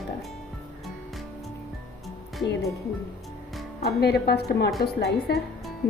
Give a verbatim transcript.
ये देखेंगे। अब मेरे पास टमाटो स्लाइस है,